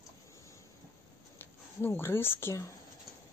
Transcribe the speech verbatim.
Ну, грызки.